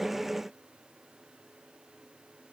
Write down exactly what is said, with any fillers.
(no speech)